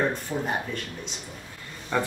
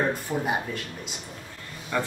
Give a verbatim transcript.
for that vision, basically.